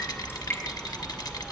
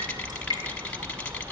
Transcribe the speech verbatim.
(no speech)